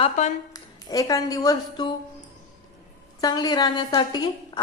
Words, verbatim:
आपण एखादी वस्तू चांगली राहण्यासाठी